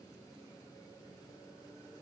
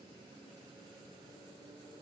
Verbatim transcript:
(no speech)